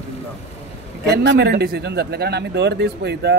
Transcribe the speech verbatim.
केन्ना मेरेन डिसिजन जातलें कारण आमी दर दीस पळयता